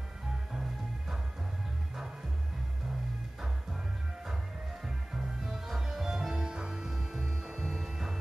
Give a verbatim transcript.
(no speech)